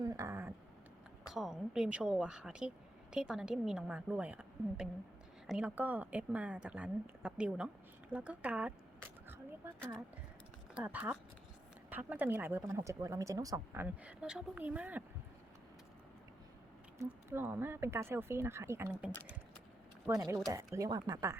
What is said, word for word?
อ่าของ Dream Show อะค่ะที่ที่ตอนนั้นที่มีน้องมาร์คด้วยอะมันเป็นอันนี้เราก็เอฟมาจากร้านรับดิวเนาะแล้วก็การ์ดเขาเรียกว่าการ์ดอ่าพับพับมันจะมีหลายเบอร์ประมาณหกเจ็ดเบอร์เรามีเจนนุ่งสองอันเราชอบรูปนี้มากหล่อมากเป็นการ์ดเซลฟี่นะคะอีกอันนึงเป็นเบอร์ไหนไม่รู้แต่เรียกว่าหมาป่า